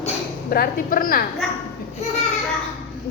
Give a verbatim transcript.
Berarti pernah? Enggak.